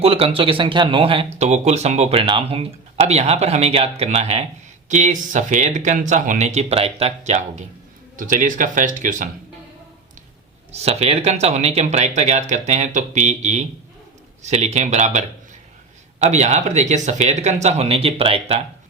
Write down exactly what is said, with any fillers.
कुल कंसों की संख्या नौ है तो वो कुल संभव परिणाम होंगे। अब यहाँ पर हमें ज्ञात करना है कि सफ़ेद कंचा होने की प्रायिकता क्या होगी। तो चलिए इसका फर्स्ट क्वेश्चन, सफ़ेद कंचा होने की हम प्रायिकता ज्ञात करते हैं तो पी ई से लिखें बराबर। अब यहाँ पर देखिए सफ़ेद कंचा होने की प्रायिकता